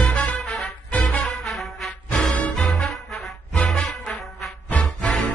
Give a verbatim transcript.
(no speech)